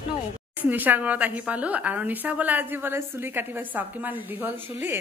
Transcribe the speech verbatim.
নিশা ঘৰত আহি পালো আৰু নিশা বলে আজি বলে চুলি কাটিবা সব কিমান দীঘল চুলি